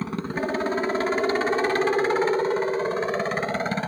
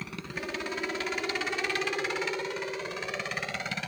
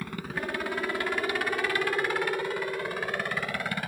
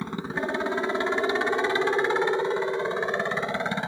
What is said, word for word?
(no speech)